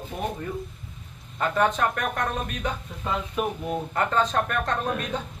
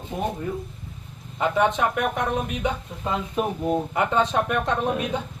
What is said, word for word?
Bom, viu? Atrás do chapéu, cara lambida. Você tá no seu gol. Atrás do chapéu, cara lambida.